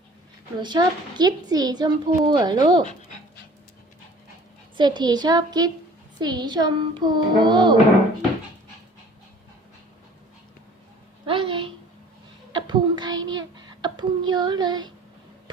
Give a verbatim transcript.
หนูชอบกิ๊บสีชมพูเหรอลูกเศรษฐีชอบกิ๊บสีชมพูว่าไงอะพุงใครเนี่ยอะพุงเยอะเลย